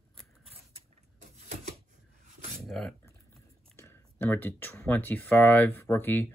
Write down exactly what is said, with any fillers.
We got number to twenty-five, rookie